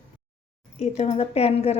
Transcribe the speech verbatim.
इथं माझा पॅन गरम